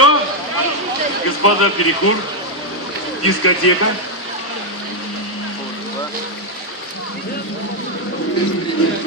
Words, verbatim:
Господа, перекур, дискотека.